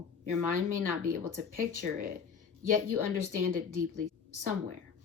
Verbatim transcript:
Your mind may not be able to picture it, yet you understand it deeply somewhere.